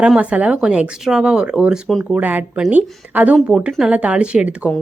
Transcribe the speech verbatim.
கரம் மசாலாவை கொஞ்சம் எக்ஸ்ட்ராவாக ஒரு ஒரு ஸ்பூன் கூட ஆட் பண்ணி அதுவும் போட்டுட்டு நல்லா தாளித்து எடுத்துக்கோங்க.